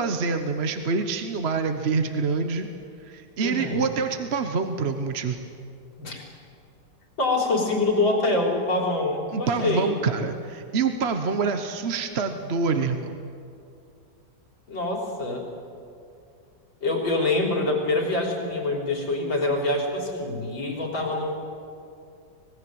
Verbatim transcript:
fazenda, mas tipo, ele tinha uma área verde grande e ele, o hotel tinha um pavão por algum motivo. Nossa, o símbolo do hotel, um pavão. Um okay. pavão, cara. E o pavão era assustador, irmão. Nossa. Eu, eu lembro da primeira viagem que minha mãe me deixou ir, mas era uma viagem tipo assim, ia e voltava no...